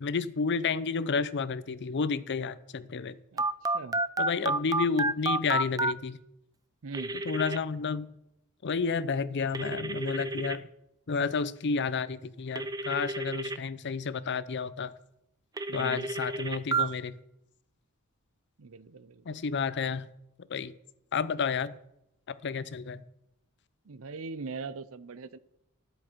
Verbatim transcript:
मेरी school time की जो क्रश हुआ करती थी वो दिख गई आज चलते हुए। अच्छा। तो भाई अभी भी उतनी ही प्यारी लग रही थी। हम्म। तो थोड़ा सा मतलब वही है, बहक गया मैं। मैं बोला कि यार थोड़ा सा उसकी याद आ रही थी कि यार काश अगर उस टाइम सही से बता दिया होता तो आज हम्म। साथ में होती वो मेरे। बिल्कुल बिल्कुल। ऐसी बात है। तो भाई आप बताओ यार, आपका क्या चल रहा है? भाई मेरा तो सब बढ़िया चल